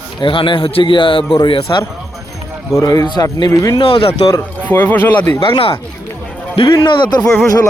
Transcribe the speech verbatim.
এখানে হচ্ছে গিয়া বড়ই আচার, বড়ইর চাটনি, বিভিন্ন জাতর ফয় ফসল আদি বাঘ না বিভিন্ন জাতর ফয় ফসল